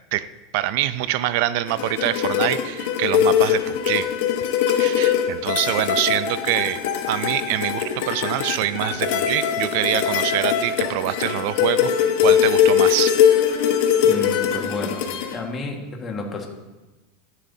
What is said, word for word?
te, para mí es mucho más grande el mapa ahorita de Fortnite que los mapas de P U B G. Entonces, bueno, siento que a mí, en mi gusto personal, soy más de P U B G. Yo quería conocer a ti, que probaste los dos juegos, ¿cuál te gustó más? Mm, pues bueno, a mí, en lo personal,